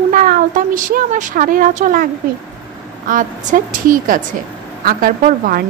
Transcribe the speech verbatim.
উনার আলতা মিশিয়ে আমার শাড়ির আঁচল আঁকবি। আচ্ছা ঠিক আছে, আঁকার পর ভার্নিশ